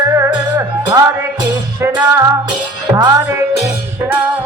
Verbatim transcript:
Hare Krishna, Hare Krishna.